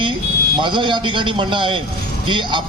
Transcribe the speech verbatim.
माझं या ठिकाणी म्हणणं आहे की